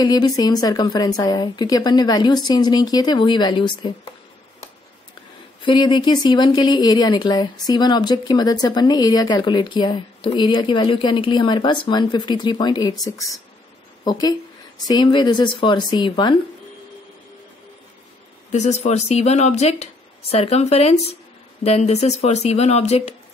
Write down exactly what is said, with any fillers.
के लिए भी सेम सर्कम्फरेंस आया है क्योंकि अपन ने वैल्यूज चेंज नहीं किए थे, वही वैल्यूज थे। फिर ये देखिए सी वन के लिए एरिया निकला है। सी वन ऑब्जेक्ट की मदद से अपन ने एरिया कैलकुलेट किया है, तो एरिया की वैल्यू क्या निकली हमारे पास one fifty three point eight six. Okay, same way this is for C one, this is for C one object circumference, then this is for C one object